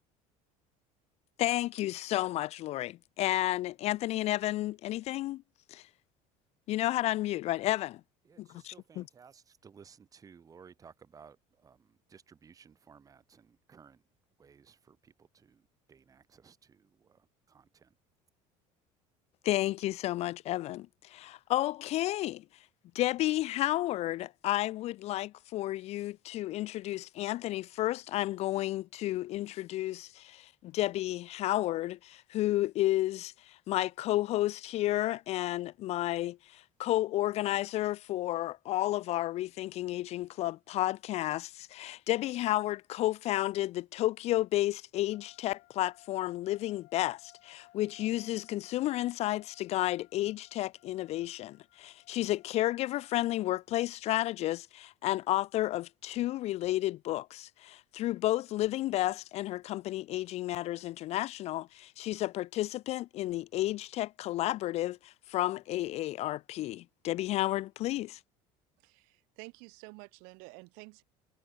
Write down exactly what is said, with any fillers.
Thank you so much, Lori. And Anthony and Evan, anything? You know how to unmute, right? Evan. Yeah, it's just so fantastic to listen to Lori talk about um, distribution formats and current ways for people to gain access to uh, content. Thank you so much, Evan. Okay, Debbie Howard, I would like for you to introduce Anthony. First, I'm going to introduce Debbie Howard, who is my co-host here and my co-organizer for all of our Rethinking Aging Club podcasts. Debbie Howard co-founded the Tokyo-based age tech platform Living Best, which uses consumer insights to guide age tech innovation. She's a caregiver-friendly workplace strategist and author of two related books. Through both Living Best and her company Aging Matters International, she's a participant in the Age Tech Collaborative from A A R P. Debbie Howard, please. Thank you so much, Linda, and thanks